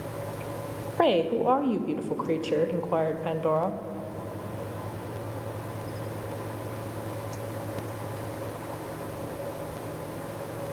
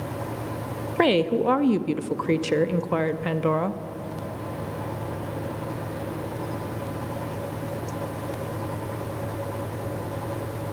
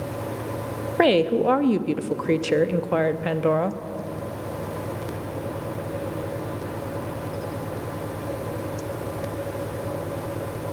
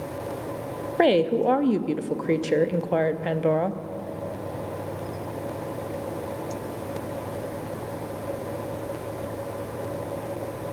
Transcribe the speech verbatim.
"Pray, who are you, beautiful creature?" inquired Pandora.